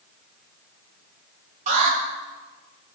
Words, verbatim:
(no speech)